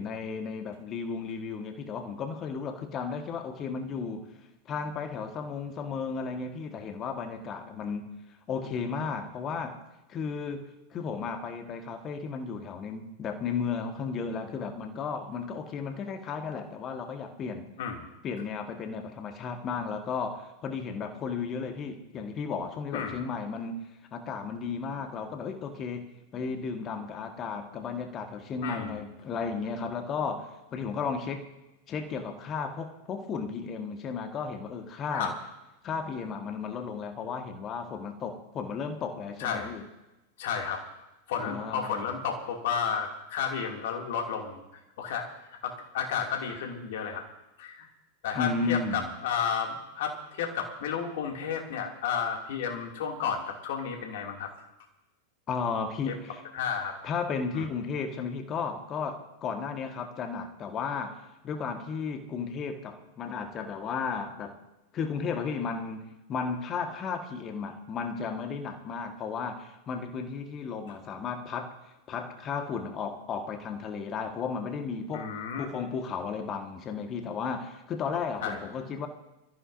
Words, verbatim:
ในในแบบรีวงรีวิวไงพี่แต่ว่าผมก็ไม่ค่อยรู้หรอกคือจำได้แค่ว่าโอเคมันอยู่ทางไปแถวสะมงสะเมิงอะไรเงี้ยพี่แต่เห็นว่าบรรยากาศมันโอเคมากเพราะว่าคือคือผมมาไปไปคาเฟ่ที่มันอยู่แถวในแบบในเมืองค่อนข้างเยอะแล้วคือแบบมันก็มันก็โอเคมันก็คล้ายๆกันแหละแต่ว่าเราก็อยากเปลี่ยนอืมเปลี่ยนแนวไปเป็นแนวแบบธรรมชาติบ้างแล้วก็พอดีเห็นแบบคนรีวิวเยอะเลยพี่อย่างที่พี่บอกช่วงนี้แบบเชียงใหม่มันอากาศมันดีมากเราก็แบบเอ้ยโอเคไปดื่มด่ำกับอากาศกับบรรยากาศแถวเชียงใหม่หน่อยอะไรอย่างเงี้ยครับแล้วก็พอดีผมก็ลองเช็คเช็คเกี่ยวกับค่าพวกพวกฝุ่น พี เอ็ม ใช่ไหมก็เห็นว่าเออค่าค่า พี เอ็ม อ่ะมันมันลดลงแล้วเพราะว่าเห็นว่าฝนมันตกฝนมันเริ่มตกแล้วใช่ใช่ไหมพี่ใช่ครับฝนอ่พอฝนาเริ่มตกปุ๊บว่าค่า พี เอ็ม ก็ลดลงโอเคอาอากาศก็ดีขึ้นเยอะเลยครับแต่อืถ้าเทียบกับมอ่าถ้าเทียบกับไม่รู้กรุงเทพเนี่ยอ่า พี เอ็ม ช่วงก่อนกับช่วงนี้เป็นไงบ้างครับ เอ่อพี่ พี เอ็ม สองจุดห้าครับถ้าเป็นอืที่มกรุงเทพใช่ไหมพี่ก็ก็ก่อนหน้านี้ครับจะหนักแต่ว่าด้วยความที่กรุงเทพกับมันอาจจะแบบว่าแบบคือกรุงเทพอะพี่มันมันค่าค่า พี เอ็ม อ่ะมันจะไม่ได้หนักมากเพราะว่ามันเป็นพื้นที่ที่ลมอ่ะสามารถพัดพัดค่าฝุ่นออกออกไปทางทะเลได้เพราะว่ามันไม่ได้มีพวกอืภูมคงภูเขาอะไรบังใช่ไหมพี่แต่ว่าคือตอนแรกอ่ะผมผมก็ใช่คิดว่า